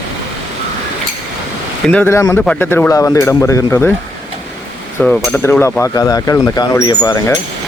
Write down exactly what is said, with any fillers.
இந்த இடத்துல வந்து பட்டத்திருவிழா வந்து இடம்பெறுகின்றது. ஸோ பட்டத்திருவிழா பார்க்காத ஆக்கள் இந்த காணொலியை பாருங்கள்.